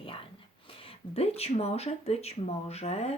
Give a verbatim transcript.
materialne. Być może, być może